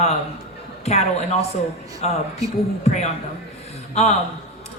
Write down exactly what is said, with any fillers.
um, cattle and also uh, people who prey on them. Um,